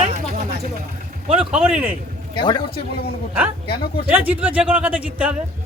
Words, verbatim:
কোনো খবরই নেই। কেন করছে বলে মনে করছে? হ্যাঁ, কেন করছে? এরা জিতবে, যে কোনো কাজে জিততে হবে।